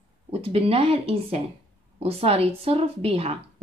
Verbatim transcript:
وتبناها الإنسان وصار يتصرف بيها